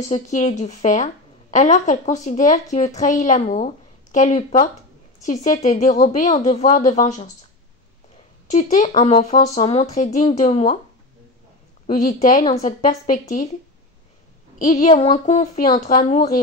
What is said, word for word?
ce qu'il est dû faire, alors qu'elle considère qu'il lui trahit l'amour qu'elle lui porte s'il s'était dérobé en devoir de vengeance. « Tu t'es, en m'offensant, montré digne de moi ?» lui dit-elle dans cette perspective. Il y a moins conflit entre amour et